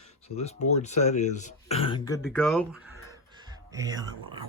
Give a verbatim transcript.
So this board set is good to go. And I want to